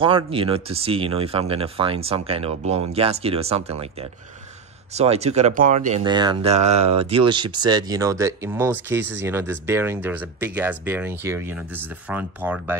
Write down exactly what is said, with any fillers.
part, you know, to see, you know, if I'm going to find some kind of a blown gasket or something like that. So I took it apart, and then the dealership said, you know, that in most cases, you know, this bearing, there's a big ass bearing here, you know, this is the front part by